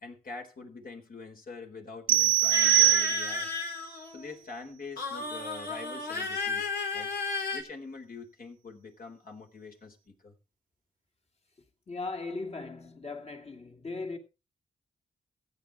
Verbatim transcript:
and cats would be the influencer without even trying. They already are. So their fan base would uh, rival celebrities. Like, which animal do you think would become a motivational speaker? Yeah, elephants, definitely. They